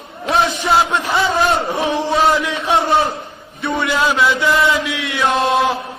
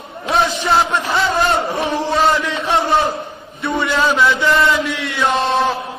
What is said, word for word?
الشعب تحرر هو اللي قرر دولة مدنية.